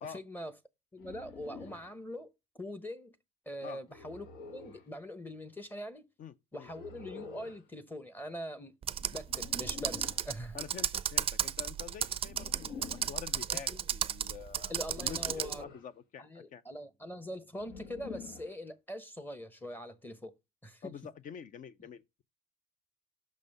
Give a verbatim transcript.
اه. فيجما فيجما ده واقوم عامله كودنج، أه اه. بحوله كودنج، بعمله امبلمنتيشن يعني، مم. واحوله ليو اي للتليفون. يعني انا بكتب مش برسم. انا فهمتك فهمتك انت انت زي زي برضه حوار البيئات اللي الله ينور بالظبط. اوكي اوكي انا انا زي الفرونت كده، بس ايه نقاش صغير شويه على التليفون. اه بالظبط. جميل جميل جميل.